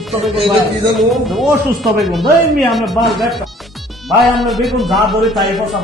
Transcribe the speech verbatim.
অসুস্থ বেগুন ভাই আমরা বেগুন যা ধরে তাই